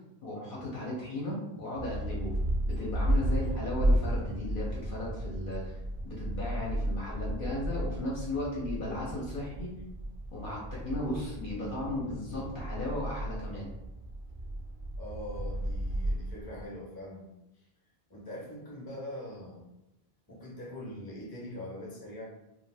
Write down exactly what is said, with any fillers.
واقوم حاطط عليه طحينة واقعد اقلبه. بتبقى عاملة زي الحلاوة الفردة دي اللي هي بتتفرد في ال... بتتباع يعني في المحلات جاهزة، وفي نفس الوقت بيبقى العسل صحي، ومع الطحينة بص بيبقى طعمه بالظبط حلاوة وأحلى كمان. اه، دي دي فكرة حلوة فعلا. وانت عارف ممكن بقى، ممكن تاكل ايه تاني كوجبات سريعة؟